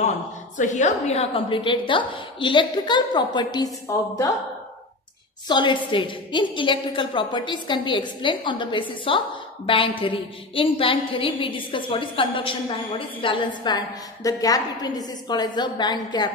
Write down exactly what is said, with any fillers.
on. So here we have completed the electrical properties of the solid state. In electrical properties can be explained on the basis of band theory. In band theory we discuss what is conduction band, what is valence band. The gap between this is called as a band gap.